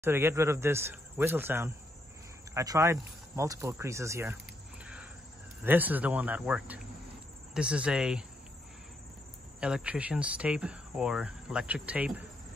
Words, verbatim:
So to get rid of this whistle sound, I tried multiple creases here. This is the one that worked. This is a electrician's tape or electric tape.